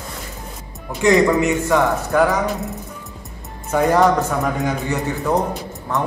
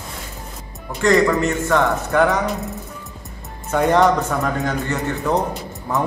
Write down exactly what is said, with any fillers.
Oke pemirsa, sekarang saya bersama dengan Rio Tirto mau